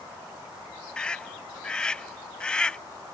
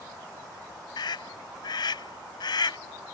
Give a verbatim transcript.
(no speech)